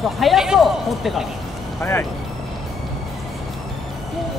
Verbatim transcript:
速そう、取ってから早い。